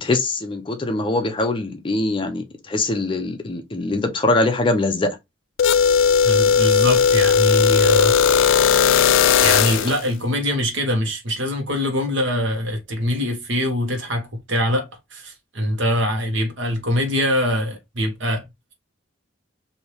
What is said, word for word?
تحس من كتر ما هو بيحاول إيه يعني تحس ال ال ال اللي أنت بتتفرج عليه حاجة ملزقة. بال- بالظبط يعني يعني لا، الكوميديا مش كده، مش مش لازم كل جملة ترميلي إفيه وتضحك وبتاع، لا. انت ع- بيبقى الكوميديا بيبقى